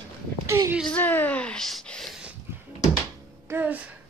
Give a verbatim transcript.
Jesus! Guys.